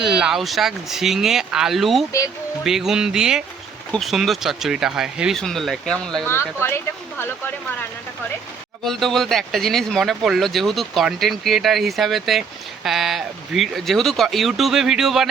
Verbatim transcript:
লাউ শাক, ঝিঙে, আলু, বেগুন দিয়ে খুব সুন্দর চচ্চড়িটা হয়, হেভি সুন্দর লাগে। কেমন লাগে? খুব ভালো করে মা রান্নাটা করে। বলতে বলতে একটা জিনিস মনে পড়লো, যেহেতু কন্টেন্ট ক্রিয়েটার হিসাবেতে যেহেতু ইউটিউবে ভিডিও বানাই